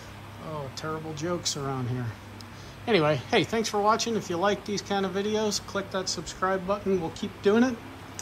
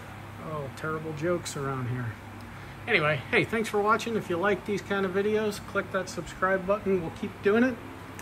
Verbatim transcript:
Oh, terrible jokes around here. Anyway, hey, thanks for watching. If you like these kind of videos, click that subscribe button. We'll keep doing it.